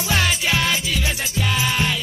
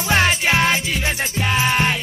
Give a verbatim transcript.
(no speech)